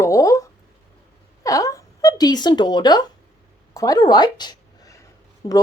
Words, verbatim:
Sure. Yeah, a decent order. Quite all right.